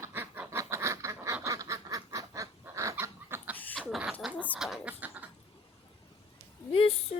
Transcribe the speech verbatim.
Şurada da spider. Bir sürü